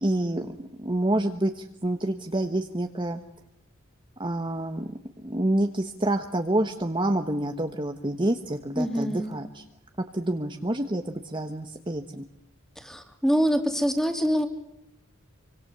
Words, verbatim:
И, может быть, внутри тебя есть некая, а, некий страх того, что мама бы не одобрила твои действия, когда ты Мгм. отдыхаешь. Как ты думаешь, может ли это быть связано с этим? Ну, на подсознательном